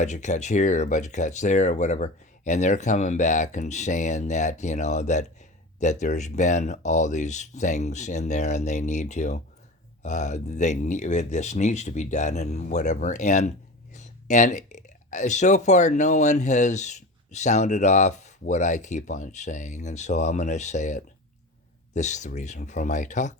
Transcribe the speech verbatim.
budget cuts here or budget cuts there or whatever, and they're coming back and saying that, you know, that that there's been all these things in there and they need to, uh, they need, this needs to be done and whatever. And and so far, no one has sounded off what I keep on saying, and so I'm going to say it. This is the reason for my talk.